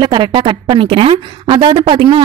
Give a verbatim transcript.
கரெக்டா கட் பண்ணிக்கிறேன். அதாவது பாத்தீங்கன்னா